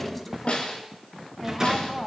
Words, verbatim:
They have